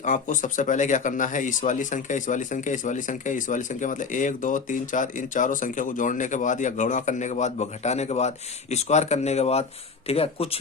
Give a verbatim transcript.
आपको सबसे पहले क्या करना है, इस वाली संख्या, इस वाली संख्या, इस वाली संख्या, इस वाली संख्या, मतलब एक दो तीन चार, इन चारों संख्या को जोड़ने के बाद या गणना करने के बाद, घटाने के बाद, स्क्वायर करने के बाद, ठीक है, कुछ